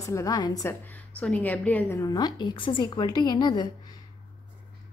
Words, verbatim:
தான் answer. So நீங்கள் எப்படி எழுதணும்னா எக்ஸ் இஸ் ஈக்குவல் டு என்னது